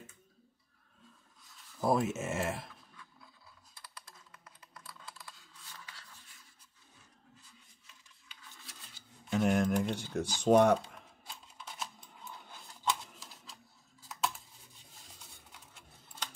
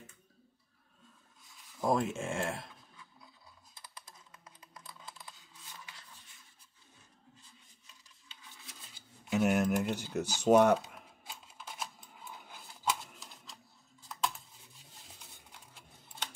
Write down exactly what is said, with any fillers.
Oh yeah. And then I guess you could swap.